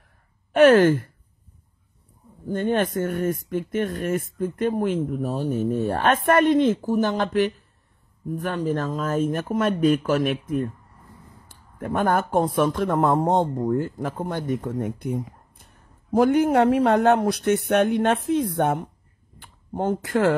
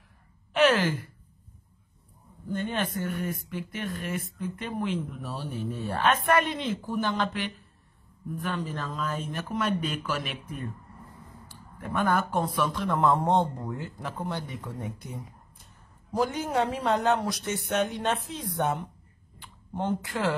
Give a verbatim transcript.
Hey, nene a se respecter, respecter mwindu na o nene ya. Asali ni kuna ngape nzambe na ngai, na kuma déconnecter. Tema na concentré na ma mobu, na kuma déconnecter. Molinga mi mala mouchte sali na fizam, mon cœur.